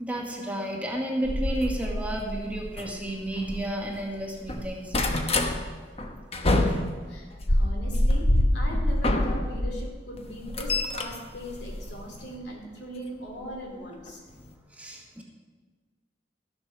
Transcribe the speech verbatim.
That's right. And in between, we survive bureaucracy, media, and endless meetings. Honestly, I never thought leadership could be this fast paced, exhausting, and thrilling all at once.